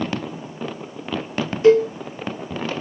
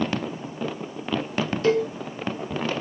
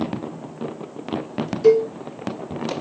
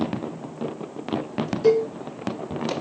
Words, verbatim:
(no speech)